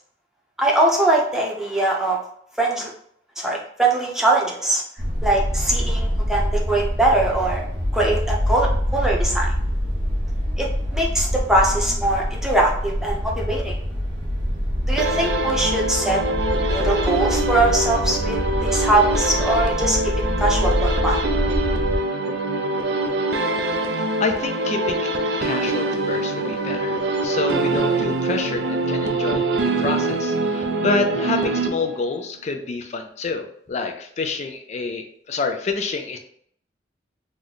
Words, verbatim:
I also like the idea of friend, sorry, friendly challenges, like seeing who can decorate better or create a col- cooler design. It makes the process more interactive and motivating. Do you think we should set little goals for ourselves with these hobbies or just keep it casual for fun? I think keeping it casual first would be better, so we don't feel pressured and can enjoy the process. But having small goals could be fun too, like fishing a sorry, finishing a